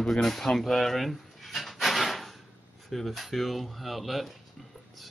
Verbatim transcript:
We're going to pump air in through the fuel outlet.